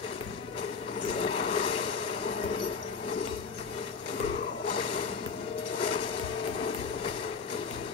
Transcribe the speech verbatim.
(no speech)